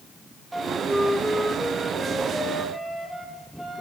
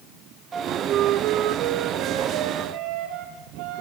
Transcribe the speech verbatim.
(no speech)